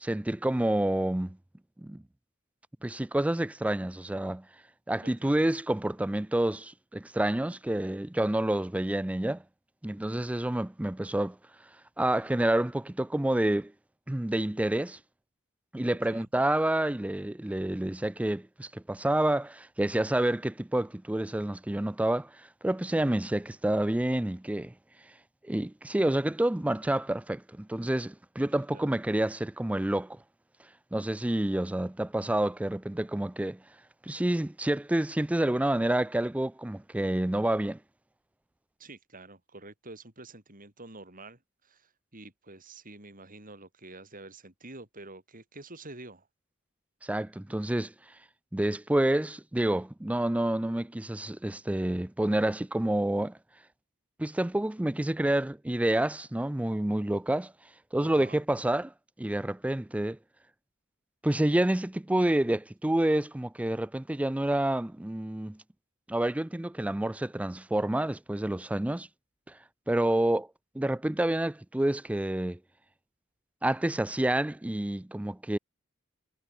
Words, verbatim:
sentir como, pues sí, cosas extrañas, o sea, actitudes, comportamientos extraños que yo no los veía en ella. Y entonces eso me, me empezó a, a generar un poquito como de, de interés. Y le Sí, preguntaba y le, le, le decía que, pues, qué pasaba, le decía saber qué tipo de actitudes eran las que yo notaba, pero pues ella me decía que estaba bien y que, y sí, o sea, que todo marchaba perfecto. Entonces yo tampoco me quería hacer como el loco. No sé si, o sea, te ha pasado que de repente como que, pues sí, ciertes- sientes de alguna manera que algo como que no va bien. sí, claro, correcto. Es un presentimiento normal y pues sí, me imagino lo que has de haber sentido, pero ¿qué, qué sucedió? Exacto, entonces después, digo, no, no, no me quisas, este, poner así como, pues tampoco me quise crear ideas, ¿no? Muy, muy locas. Entonces lo dejé pasar y de repente, pues seguían ese tipo de, de actitudes, como que de repente ya no era, mm, a ver, yo entiendo que el amor se transforma después de los años, pero de repente habían actitudes que antes se hacían y como que